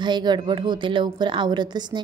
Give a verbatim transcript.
काही गडबड होते, लवकर आवरतच नाही.